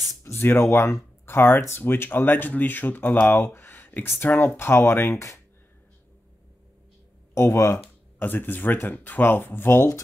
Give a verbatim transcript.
zero one cards, which allegedly should allow external powering over, as it is written, twelve volt